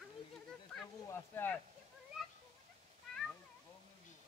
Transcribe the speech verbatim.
ସବୁ ଆସ୍ତେ